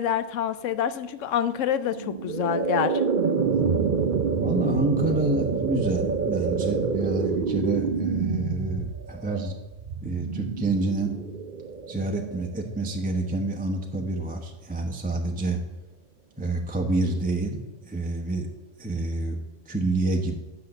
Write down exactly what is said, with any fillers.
neler tavsiye edersin? Çünkü Ankara da çok güzel yer. Valla Ankara güzel bence. Yani bir kere e, her e, Türk gencinin ziyaret etmesi gereken bir Anıtkabir var. Yani sadece e, kabir değil, e, bir e, külliye gibi